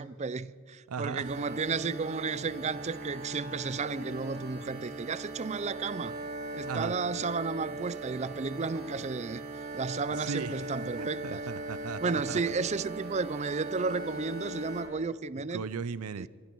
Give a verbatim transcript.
Porque Ajá. como tiene así como unos enganches que siempre se salen, que luego tu mujer te dice, ¿ya has hecho mal la cama? Está Ajá. la sábana mal puesta, y en las películas nunca se... Las sábanas sí. siempre están perfectas. Bueno, sí, es ese tipo de comedia. Yo te lo recomiendo, se llama Goyo Jiménez. Goyo Jiménez.